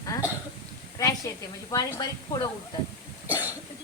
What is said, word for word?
Crash येते म्हणजे बारीक बारीक फोडं उठतात.